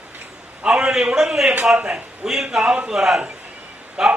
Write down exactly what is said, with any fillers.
அவனுடைய உடல்நிலையை பார்த்தேன், உயிருக்கு ஆபத்து வராது.